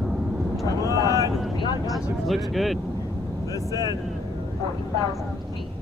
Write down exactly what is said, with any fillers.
Looks good. Listen. forty thousand feet.